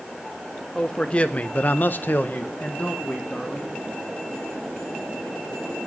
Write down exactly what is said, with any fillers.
Oh, forgive me, but I must tell you, and don't weep, darling.